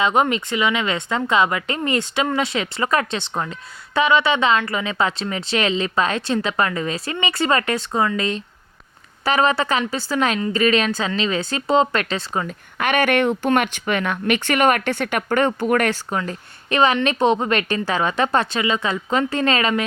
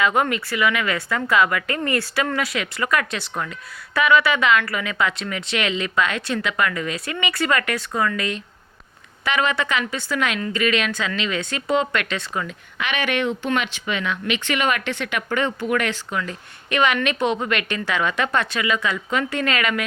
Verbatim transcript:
ఎలాగో మిక్సీలోనే వేస్తాం కాబట్టి మీ ఇష్టం ఉన్న షేప్స్లో కట్ చేసుకోండి. తర్వాత దాంట్లోనే పచ్చిమిర్చి, ఎల్లిపాయ, చింతపండు వేసి మిక్సీ పట్టేసుకోండి. తర్వాత కనిపిస్తున్న ఇంగ్రీడియంట్స్ అన్నీ వేసి పోపు పెట్టేసుకోండి. అరే రే ఉప్పు మర్చిపోయినా, మిక్సీలో పట్టేసేటప్పుడే ఉప్పు కూడా వేసుకోండి. ఇవన్నీ పోపు పెట్టిన తర్వాత పచ్చడిలో కలుపుకొని తినేయడమే.